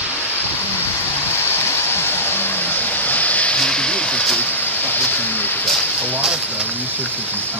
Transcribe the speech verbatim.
A lot of uh, researchers and